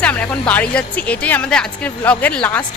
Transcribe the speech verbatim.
আমরা এখন বাড়ি যাচ্ছি। এটাই আমাদের আজকের ব্লগের লাস্ট